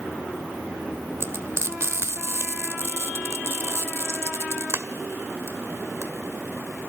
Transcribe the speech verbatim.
(no speech)